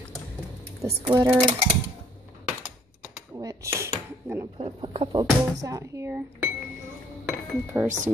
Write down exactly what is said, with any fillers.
this glitter, which I'm going to put a couple of bowls out here and pour some